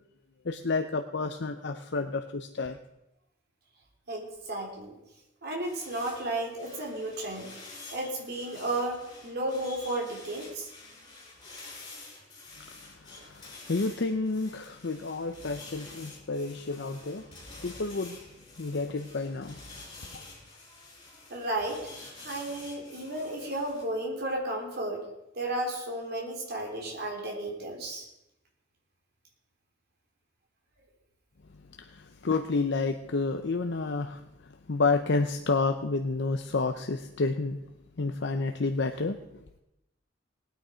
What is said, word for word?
It's like a personal effort of to style. Exactly. And it's not like it's a new trend. It's been a no-go for decades. Do you think with all fashion inspiration out there, people would get it by now? Right? I mean, even if you're going for a comfort, there are so many stylish alternatives. Totally, like uh, even a Birkenstock with no socks is still infinitely better.